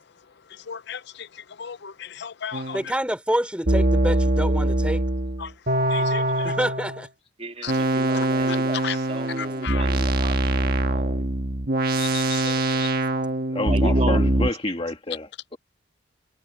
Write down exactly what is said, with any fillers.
Before Epstein can come over and help out. They kind of force you to take the bet you don't want to take. That was my first bookie right there.